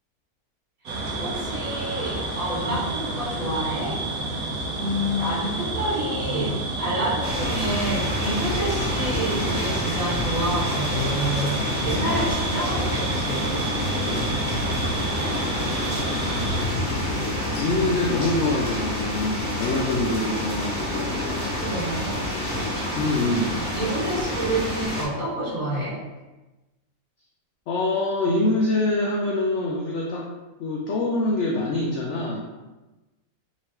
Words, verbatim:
혹시 어, 카푸는 거 좋아해? 음, 나는 특별히 발라드 중에 이문세 씨 곡을 진짜 좋아하거든. 옛날에 진짜 좋았었지. 이문세 너무 좋아하지. 발라드도 음. 이문세 씨 노래 중에서 어떤 거 좋아해? 어, 이문세 하면은 우리가 딱 그 떠오르는 게 많이 있잖아.